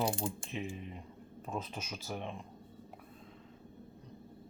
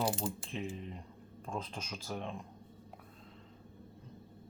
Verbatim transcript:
Мабуть, просто що це